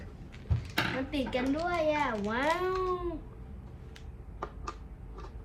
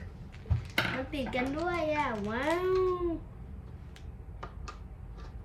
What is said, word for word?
มันติดกันด้วยอ่ะว้าว